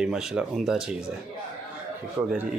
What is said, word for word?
माशाल्लाह उमदा चीज़ है। ठीक हो गया जी।